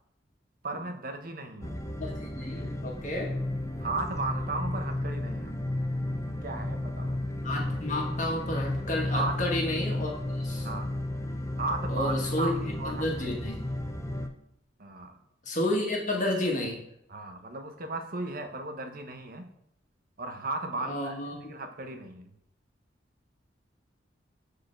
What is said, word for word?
पर मैं दर्जी नहीं। दर्जी नहीं, ओके। हाथ मांगता हूँ पर हथकड़ी नहीं। क्या है बताओ। हाथ मांगता हूँ पर हथकड़ हाथ हथकड़ी नहीं, और हाँ, हाथ और मांगता सोई है हूँ पर और दर्जी नहीं। हाँ। सोई है पर दर्जी नहीं। हाँ मतलब उसके पास सुई है पर वो दर्जी नहीं है। और हाथ बांधता है अ, लेकिन हथकड़ी नहीं है।